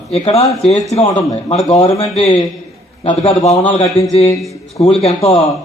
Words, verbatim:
ఇక్కడ స్వేచ్ఛగా ఉంటుంది. మన గవర్నమెంట్ పెద్ద పెద్ద భవనాలు కట్టించి స్కూల్కి ఎంతో